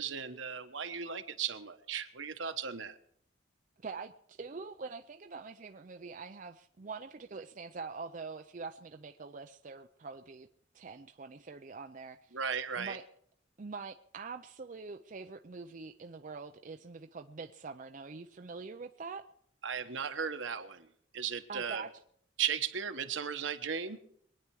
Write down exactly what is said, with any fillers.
and uh, why you like it so much. What are your thoughts on that? Okay, I do. When I think about my favorite movie, I have one in particular that stands out, although if you asked me to make a list, there would probably be ten, twenty, thirty on there. Right, right. My, my absolute favorite movie in the world is a movie called Midsummer. Now, are you familiar with that? I have not heard of that one. Is it uh, Shakespeare, Midsummer's Night Dream?